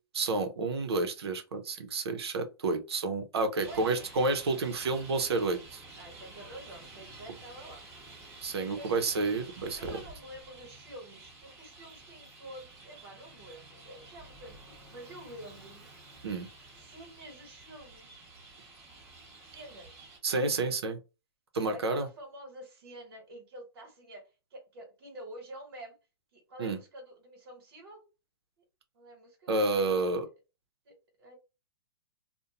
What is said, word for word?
São um, dois, três, quatro, cinco, seis, sete, oito. São... Ah, ok. Com este, com este último filme vão ser oito. Ah, então tá pronto. Depois já estava lá. Sim, o que vai sair vai ser oito. Eu não me lembro dos filmes, porque os filmes têm todos. Epá, não me lembro. Já me lembro. Mas eu lembro. Hum. Cenas dos filmes. Cenas. Sim, sim, sim. Te marcaram? A famosa cena em que ele está assim, a, que, que, que ainda hoje é um meme. Que, qual é a hum. música do, do Missão Impossível? Qual é a música? Uh...